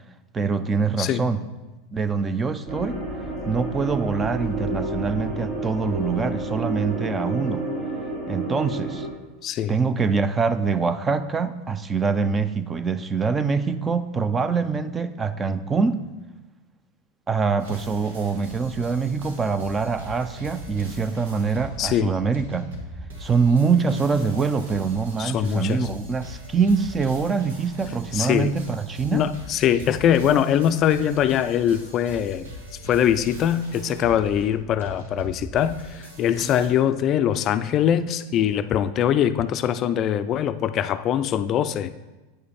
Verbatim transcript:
Pero tienes Sí. razón, de donde yo estoy, no puedo volar internacionalmente a todos los lugares, solamente a uno. Entonces, Sí. tengo que viajar de Oaxaca a Ciudad de México y de Ciudad de México probablemente a Cancún, ah, pues o, o me quedo en Ciudad de México para volar a Asia y en cierta manera a Sí. Sudamérica. Son muchas horas de vuelo, pero no Son manches, amigo, muchas. unas quince horas dijiste aproximadamente Sí. para China. No, sí, es que, bueno, él no está viviendo allá, él fue, fue de visita, él se acaba de ir para, para visitar. Él salió de Los Ángeles y le pregunté, oye, ¿y cuántas horas son de vuelo? Porque a Japón son doce.